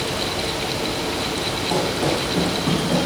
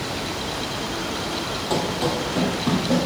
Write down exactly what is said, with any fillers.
(no speech)